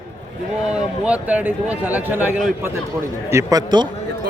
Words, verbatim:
ಇವು ಮೂವತ್ತೆರಡು ಇದ್ವು ಸೆಲೆಕ್ಷನ್ ಆಗಿರೋ ಇಪ್ಪತ್ತು ಎತ್ಕೊಂಡಿದ್ವಿ. ಇಪ್ಪತ್ತು